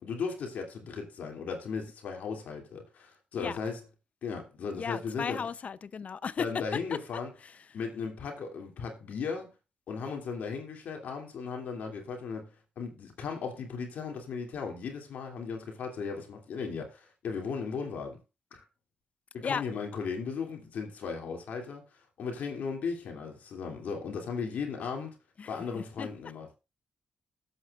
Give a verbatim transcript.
Und du durftest ja zu dritt sein oder zumindest zwei Haushalte. So, das Ja, heißt, ja, so, das ja, heißt, wir sind zwei dann, Haushalte, genau. dann dahin gefahren mit einem Pack, äh, Pack Bier und haben uns dann dahingestellt abends und haben dann da gequatscht und dann haben, kam auch die Polizei und das Militär und jedes Mal haben die uns gefragt, so, ja, was macht ihr denn hier? Ja, wir wohnen im Wohnwagen. Wir kommen Ja, hier meinen Kollegen besuchen, sind zwei Haushalte und wir trinken nur ein Bierchen alles zusammen. So, und das haben wir jeden Abend bei anderen Freunden gemacht.